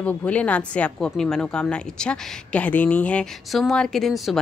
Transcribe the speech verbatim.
वो भोलेनाथ से आपको अपनी मनोकामना इच्छा कह देनी है। सोमवार के दिन सुबह